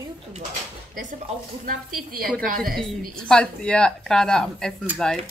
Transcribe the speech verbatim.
YouTuber. Deshalb auch guten Appetit, die ihr gerade essen, wie ich. Falls ihr gerade am Essen seid.